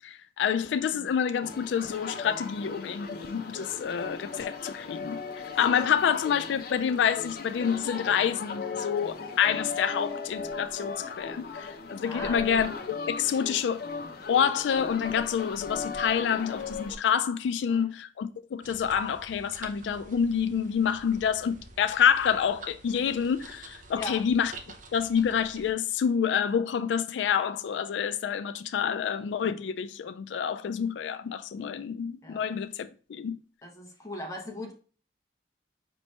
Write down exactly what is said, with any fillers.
Aber ich finde, das ist immer 'ne ganz gute so Strategie, um irgendwie 'n gutes, äh, Rezept zu kriegen. Aber mein Papa zum Beispiel, bei dem weiß ich bei dem sind Reisen so eines der Hauptinspirationsquellen. Also, der geht immer gern exotische Orte und dann grad so so was wie Thailand auf diesen Straßenküchen und guckt er so an: „Okay, was haben die da rumliegen? Wie machen die das?“ Und er fragt dann auch jeden: „Okay, Ja. wie macht ihr das? Wie bereitet ihr das zu? Äh, wo kommt das her?“ Und so. Also, er ist da immer total, ähm, neugierig und, äh, auf der Suche, ja, nach so neuen Ja. neuen Rezepten. Das ist cool, aber ist 'ne gut